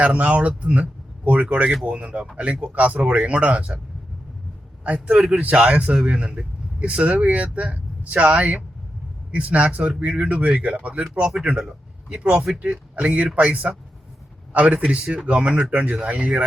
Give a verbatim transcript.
എറണാകുളത്ത് നിന്ന് കോഴിക്കോടേക്ക് പോകുന്നുണ്ടാവും, അല്ലെങ്കിൽ കാസർഗോഡേക്ക്, എങ്ങോട്ടാണെന്ന് വെച്ചാൽ എത്ര പേർക്ക് ഒരു ചായ സെർവ് ചെയ്യുന്നുണ്ട്. ഈ സെർവ് ചെയ്യാത്ത ചായയും ഈ സ്നാക്സ് അവർക്ക് വീണ്ടും ഉപയോഗിക്കാമല്ലോ. അപ്പോൾ അതിലൊരു പ്രോഫിറ്റ് ഉണ്ടല്ലോ. ഈ പ്രോഫിറ്റ് അല്ലെങ്കിൽ ഈ ഒരു പൈസ അവർ തിരിച്ച് ഗവൺമെന്റ് റിട്ടേൺ ചെയ്യുന്നു, അല്ലെങ്കിൽ